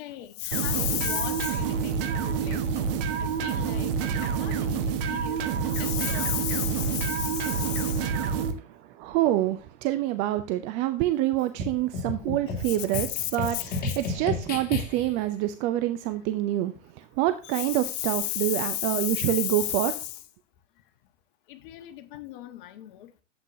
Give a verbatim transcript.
Hey, I was wondering if you lately. I feel like Oh, tell me about it. I have been rewatching some old favorites, but it's just not the same as discovering something new. What kind of stuff do you uh, usually go for? It really depends on my mood.